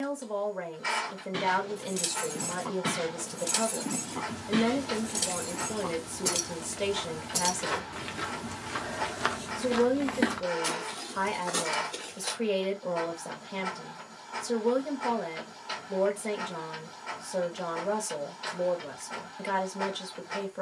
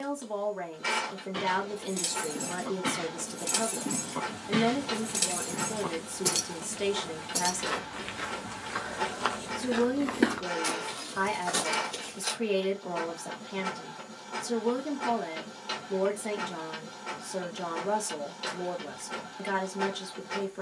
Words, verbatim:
Sales of all ranks, if endowed with industry, might be of service to the public, and men and things would want employment suited to the station and capacity. Sir William Fitzwilliams, High Admiral, was created Earl of Southampton. Sir William Paulet, Lord Saint John, Sir John Russell, Lord Russell, got as much as would pay for